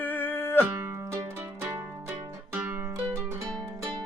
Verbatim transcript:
(no speech)